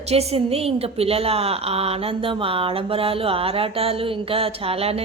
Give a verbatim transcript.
వచ్చేసింది. ఇంకా పిల్లల ఆనందం, ఆడంబరాలు, ఆరాటాలు ఇంకా చాలానే